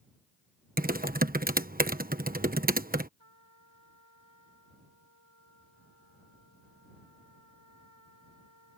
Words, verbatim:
(no speech)